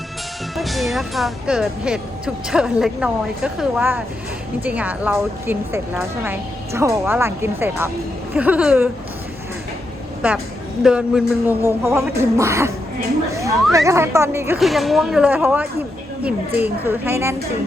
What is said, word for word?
เมื่อกี้นะคะเกิดเหตุฉุกเฉินเล็กน้อยก็คือว่าจริงๆอ่ะเรากินเสร็จแล้วใช่ไหมจะบอกว่าหลังกินเสร็จอ่ะก็คือแบบเดินมึนๆงงๆเพราะว่ามันอิ่มมากแม้กระทั่งตอนนี้ก็คือยังง่วงอยู่เลยเพราะว่าอิ่มอิ่มจริงคือให้แน่นจริง